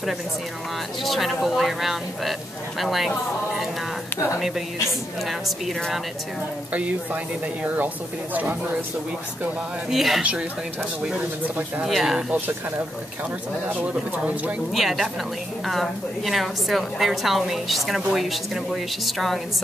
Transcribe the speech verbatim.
what I've been seeing a lot, just trying to bully around, but my length, and uh, I'm able to use, you know, speed around it too. Are you finding that you're also getting stronger as the weeks go by? I mean, yeah. I'm sure you're spending time in the weight room and stuff like that. Yeah. Are you able to kind of counter some of that a little bit with your own strength? Yeah, definitely. Um, you know, so they were telling me she's going to bully you, she's going to bully you, she's strong, and so